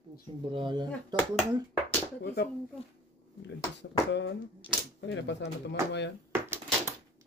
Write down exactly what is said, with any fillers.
Pusong Brian. Tatlo na. What's up? Gantis na pa sa ano. Kanina pa sana tumama yan.